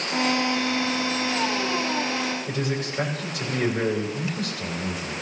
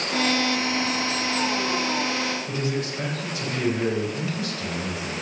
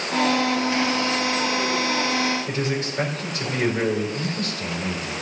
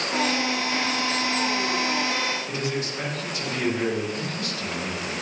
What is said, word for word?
It is expected to be a very interesting movie.